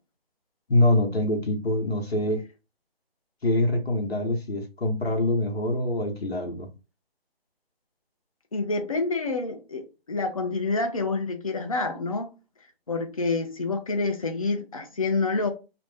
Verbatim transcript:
No, no tengo equipo, no sé qué es recomendable, si es comprarlo mejor o alquilarlo. Y depende eh, la continuidad que vos le quieras dar, ¿no? Porque si vos querés seguir haciéndolo